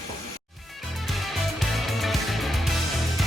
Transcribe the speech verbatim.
(no speech)